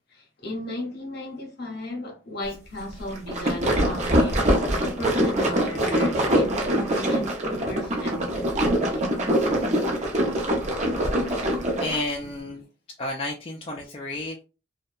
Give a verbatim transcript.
In nineteen ninety-five, White Castle began offering frozen yogurt in two percent alcohol. In uh, nineteen twenty-three,